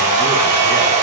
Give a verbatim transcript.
beautiful, yeah.